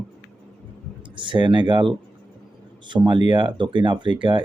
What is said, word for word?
Senegal, Somalia, Dakshin Africa